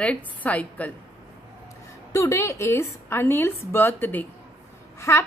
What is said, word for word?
Red cycle. Today is Anil's birthday. Happy